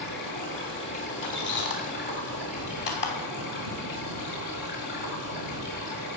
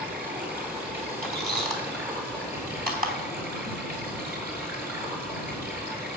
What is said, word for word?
(no speech)